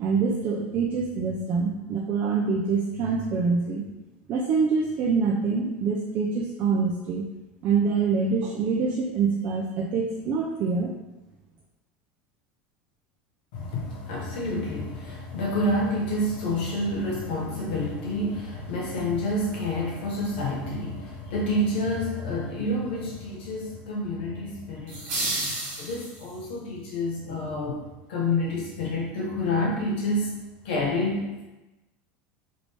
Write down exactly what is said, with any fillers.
And this to- teaches wisdom. The Quran teaches transparency. Messengers hid nothing. This teaches honesty. And their leadership leadership inspires ethics, not fear. Absolutely. The Quran teaches social responsibility. Messengers cared for society. The teachers, uh, you know, which teaches community spirit. This also teaches uh, community spirit. The Quran teaches caring